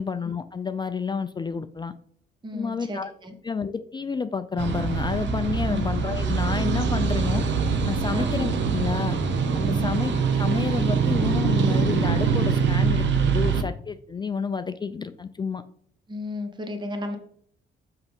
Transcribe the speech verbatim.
பண்ணணும். அந்த மாரிலாம் சொல்லிக் குடுக்கலாம். ம். சும்மாவே சரிங்க. நார்மலா வந்து டிவில பார்க்குறான் பாருங்க. அத பண்ணி அவன் பண்றான். இது நான் என்ன பண்றேனோ, நான் சமைக்கிறேன் பார்த்தீங்களா? அந்த சமை சமையல பத்தி இவனும் இந்த மாதிரி இந்த அடுப்போட ஸ்டாண்ட் எடுத்துட்டு வந்து ஒரு சட்டி எடுத்துட்டு வந்து இவனும் வதக்கிக்கிட்டு இருக்கான் சும்மா. ம். புரியுதுங்க. நம்